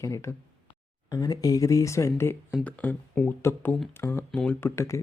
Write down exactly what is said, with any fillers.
കഴിക്കാനായിട്ട്. അങ്ങനെ ഏകദേശം എൻ്റെ ഊത്തപ്പവും ആ നൂൽപുട്ടൊക്കെ